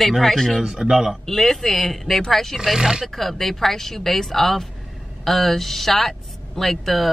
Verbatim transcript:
they and price you is a dollar. Listen, they price you based off the cup. They price you based off uh shots, like the